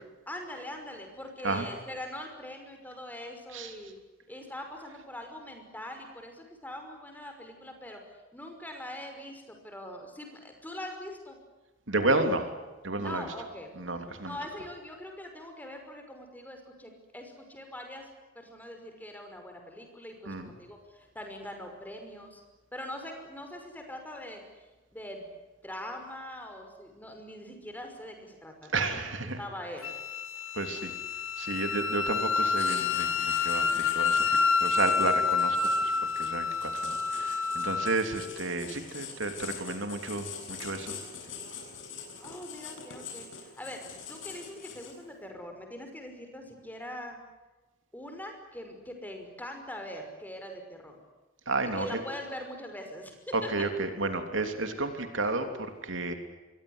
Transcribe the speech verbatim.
Ándale, ándale, porque se Ajá. ganó el premio y todo eso y, y estaba pasando por algo mental y por eso es que estaba muy buena la película, pero nunca la he visto, pero sí, ¿tú la has visto? The Well no. The Well no la he No, visto. ok. No, no, es No, esa mentira. yo, yo creo que la tengo que ver porque como te digo, escuché, escuché varias personas decir que era una buena película y pues como te Mm. digo, también ganó premios. Pero no sé, no sé si se trata de, de drama o si, no, ni siquiera sé de qué se trata. Nomás sé que estaba él. Pues sí. Sí, yo, yo- yo tampoco sé bien de, de qué va, de qué va esa película. O sea, la reconozco pues porque es de veinticuatro, ¿no? Entonces, este, sí, te, te- te recomiendo mucho, mucho eso. Oh, mira, ok, ok. A ver, tú que dices que te gustan de terror, me tienes que decir tan siquiera una que, que te encanta ver que era de terror. Ay, Y no. la eh, puedes ver muchas veces. ok, ok. Bueno, es, es complicado porque